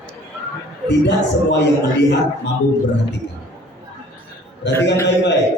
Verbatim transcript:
Tidak semua yang melihat mampu memperhatikan. Perhatikan baik-baik.